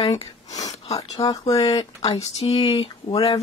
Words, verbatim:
drink, hot chocolate, iced tea, whatever.